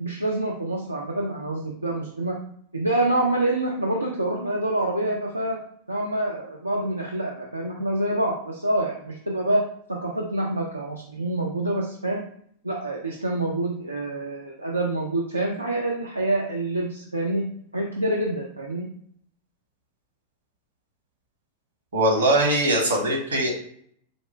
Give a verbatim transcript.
مش لازم في مصر عامه، انا قصدي في بيئه مسلمه، في بيئه نوعا ما، لان احنا برضو لو رحنا اي دوله عربيه هيبقى فيها نوعا ما بعض من الاخلاق بقى، فاهم؟ احنا زي بعض بس اه يعني مش تبقى بقى ثقافتنا احنا كمصريين موجوده بس، فاهم؟ لا الاسلام موجود، آه الادب موجود، فاهم؟ في حاجه الحياء، اللبس، فاهمني؟ حاجات كتيره جدا، فاهمني؟ والله يا صديقي،